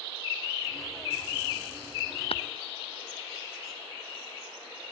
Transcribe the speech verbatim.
(no speech)